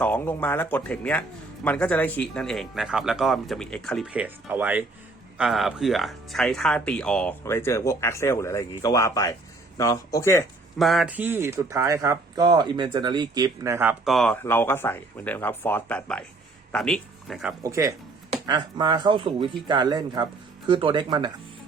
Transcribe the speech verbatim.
สองลงมาแล้วกดเทคเนี้ยมันก็จะได้คีนั่นเองนะครับแล้วก็จะมี Eclipse เอาไว้อ่าเผื่อใช้ท่าตีออกไว้เจอพวก Axel หรืออะไรอย่างงี้ก็ว่าไปเนาะโอเคมาที่สุดท้ายครับก็ Imaginary Gift นะครับก็เราก็ใส่เหมือนเดิมครับ Force แปดใบตามนี้นะครับโอเคอ่ะมาเข้าสู่วิธีการเล่นครับคือตัวเด็กมันอ่ะ